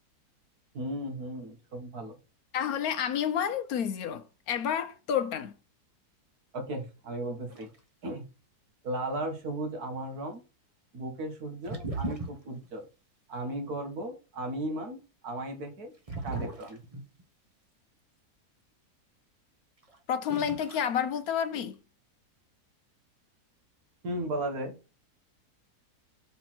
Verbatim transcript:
হুম হুম, খুব ভালো। তাহলে আমি ওয়ান, তুই জিরো। এবার তোর টান। ওকে, আমি বলতেছি। লাল আর সবুজ আমার রং, বুকে সূর্য, আমি খুব উজ্জ্বল, আমি গর্ব, আমি ইমান, আমায় দেখে কাঁদে প্রাণ। প্রথম লাইনটা কি আবার বলতে পারবি? হুম, বলা যায়।